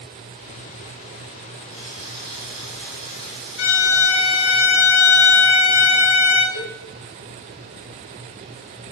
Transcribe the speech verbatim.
(no speech)